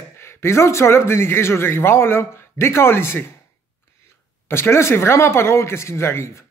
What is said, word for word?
Puis les autres qui sont là pour dénigrer José Rivard, là, décalissez. Parce que là, c'est vraiment pas drôle qu'est-ce qui nous arrive.